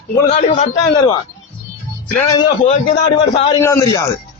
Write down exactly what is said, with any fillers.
உங்களுக்கு கட்டாயம் தருவான். சில நேரம் போய்க்கு தான் அடிபாடு சாரிங்களான்னு தெரியாது.